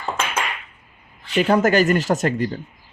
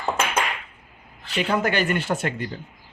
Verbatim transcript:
এখান থেকে এই জিনিসটা চেক দিবেন।